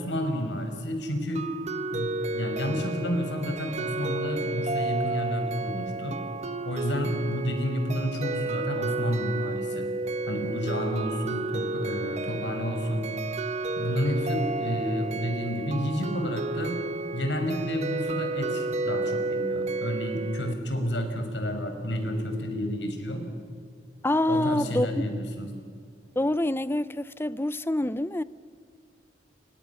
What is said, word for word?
Osmanlı mimarisi. Çünkü yani yanlış hatırlamıyorsam zaten Osmanlı'da Bursa'ya yakın yerlerde kurulmuştu. O yüzden bu dediğim yapıların çoğusu zaten Osmanlı mimarisi. Hani Ulu Cami olsun, top, e, Tophane olsun. Bunların hepsi e, dediğim gibi yiyecek olarak da genellikle Bursa'da et daha çok yeniyor. Örneğin köfte, çok güzel köfteler var. İnegöl köfte diye de geçiyor. O tarz Aa, şeyler doğru. yiyebilirsiniz. Doğru İnegöl köfte Bursa'nın değil mi?